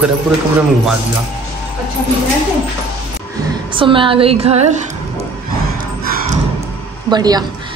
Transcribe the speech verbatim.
पूरे कमरे में घुमा दिया। अच्छा सो मैं आ गई घर। बढ़िया